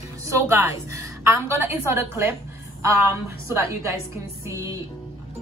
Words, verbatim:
So guys, I'm gonna insert a clip um so that you guys can see